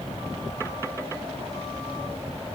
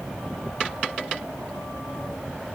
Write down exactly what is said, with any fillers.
(no speech)